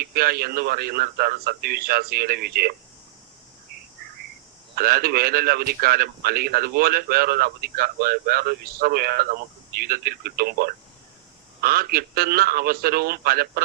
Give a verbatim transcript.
എന്ന് പറയുന്നിടത്താണ് സത്യവിശ്വാസിയുടെ വിജയം. അതായത് വേനൽ അവധിക്കാലം അല്ലെങ്കിൽ അതുപോലെ വേറൊരു അവധിക്കാ വേറൊരു വിശ്രമവേള നമുക്ക് ജീവിതത്തിൽ കിട്ടുമ്പോൾ ആ കിട്ടുന്ന അവസരവും ഫലപ്രദ